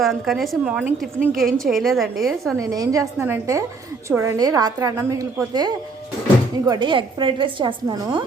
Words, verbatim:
అందుకనేసి morning tiffin ఇంకేం చేయలేదండి. సో నేను ఏం చేస్తున్నానంటే చూడండి, రాత్రి అన్నం మిగిలిపోతే ఇంకోటి ఎగ్ ఫ్రైడ్ రైస్ చేస్తున్నాను.